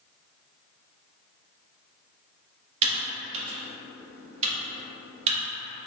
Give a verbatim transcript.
(no speech)